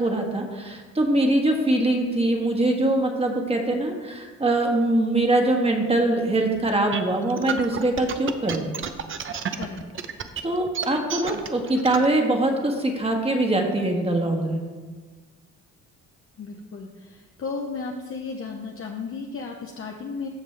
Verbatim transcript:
हो रहा था, तो मेरी जो फीलिंग थी, मुझे जो मतलब कहते हैं ना अ, मेरा जो मेंटल हेल्थ खराब हुआ वो मैं दूसरे का क्यों करूँ? करेक्ट। तो आपको ना वो किताबें बहुत कुछ सिखा के भी जाती है इन द लॉन्ग रन। बिल्कुल। तो मैं आपसे ये जानना चाहूँगी कि आप स्टार्टिंग में